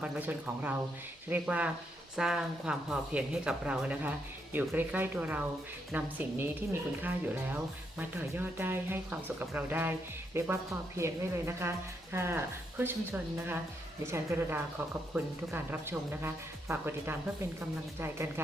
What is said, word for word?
บรรพชนของเราเรียกว่าสร้างความพอเพียงให้กับเรานะคะอยู่ใกล้ๆตัวเรานำสิ่งนี้ที่มีคุณค่าอยู่แล้วมาต่อยอดได้ให้ความสุขกับเราได้เรียกว่าพอเพียงได้เลยนะคะถ้าเพื่อชุมชนนะคะดิฉันเพรดาขอขอบคุณทุกการรับชมนะคะฝากกดติดตามเพื่อเป็นกำลังใจกันค่ะ